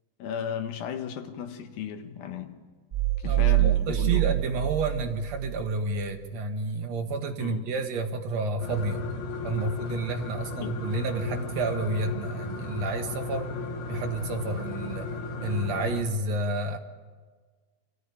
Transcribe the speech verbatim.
آه، مش عايز اشتت نفسي كتير يعني. لا، مش كفايه اللي نقطة تشتيت بقوله. قد ما هو إنك بتحدد أولويات. يعني هو فترة الامتياز هي فترة فاضية، فالمفروض إن إحنا أصلا كلنا بنحدد فيها أولوياتنا. يعني اللي عايز سفر بيحدد سفر، ال- اللي عايز